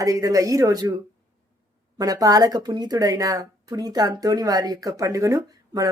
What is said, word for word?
అదేవిధంగా ఈ రోజు మన పాలక పునీతుడైన పునీత అంతోని వారి యొక్క పండుగను మనం